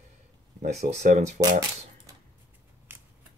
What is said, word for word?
Nice little sevens flaps.